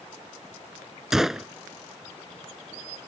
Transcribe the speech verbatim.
(no speech)